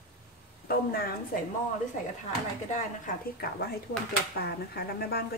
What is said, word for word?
ต้มน้ำใส่หม้อหรือใส่กระทะอะไรก็ได้นะคะที่กะว่าให้ท่วมตัวปลานะคะแล้วแม่บ้านก็